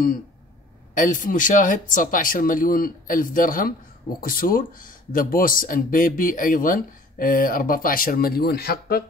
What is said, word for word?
ألف مشاهد، تسعة عشر مليون ألف درهم وكسور. ذا بوس اند بيبي أيضا أربعة عشر مليون حقق.